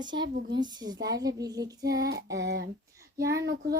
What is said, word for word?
Arkadaşlar bugün sizlerle birlikte e, yarın okula